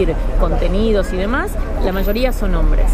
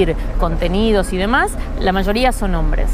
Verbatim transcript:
contenidos y demás, la mayoría son hombres.